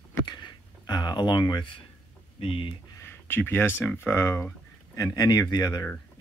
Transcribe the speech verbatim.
uh, along with the G P S info and any of the other